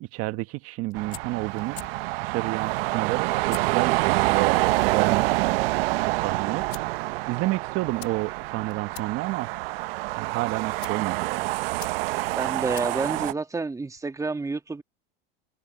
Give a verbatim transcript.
içerideki kişinin bir insan olduğunu dışarı yansıtmaları çok güzel bir şey. İzlemek istiyordum o sahneden sonra ama hala nasıl olmadı. Ben de ya. Ben de zaten Instagram, YouTube